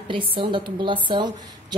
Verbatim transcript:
pressão da tubulação, de